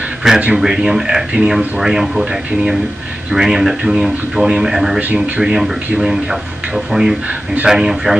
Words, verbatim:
francium, radium, actinium, thorium, protactinium, uranium, neptunium, plutonium, americium, curium, berkelium, californium, einsteinium, fermium,